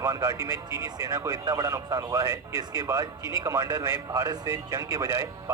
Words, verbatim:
गलवान घाटी में चीनी सेना को इतना बड़ा नुकसान हुआ है कि इसके बाद चीनी कमांडर ने भारत से जंग के बजाय